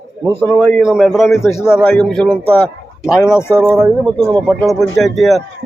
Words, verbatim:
ನೂತನವಾಗಿ ನಮ್ಮ ಯಡ್ರಾಮಿ ತಹಶೀಲ್ದಾರ್ ಆಗಿ ಮುಗಿಸಿರುವಂಥ ನಾಗನಾಥ್ ಸರ್ ಅವರಾಗಲಿ ಮತ್ತು ನಮ್ಮ ಪಟ್ಟಣ ಪಂಚಾಯಿತಿಯ